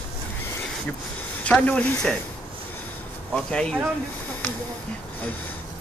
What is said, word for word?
You try and do what he said. Okay? You, I don't do what he said.